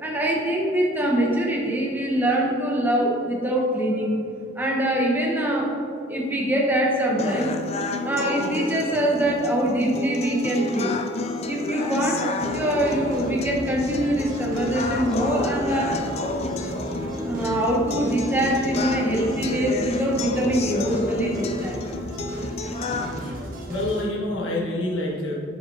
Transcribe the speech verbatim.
And I think with uh, maturity, we learn to love without cleaning. And uh, even uh, if we get that sometimes, uh, it teaches us that how deeply we can feel. If you want, uh, you, we can continue this conversation more and uh, uh, how to detach in a healthy way without becoming emotionally distant. Well, you know, I really like uh,